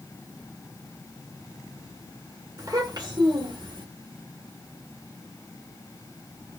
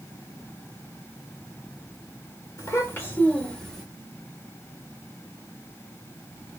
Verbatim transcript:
Puppy.